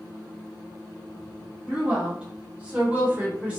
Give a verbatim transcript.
Throughout, Sir Wilfrid perceived